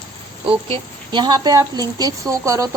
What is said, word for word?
okay, यहाँ पे आप लिंकेज शो करो तो